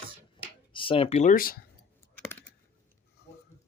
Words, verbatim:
samplers.